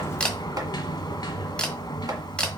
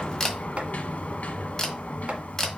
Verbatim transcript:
(no speech)